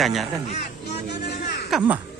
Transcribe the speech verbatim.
tanya kan gitu. Kamah.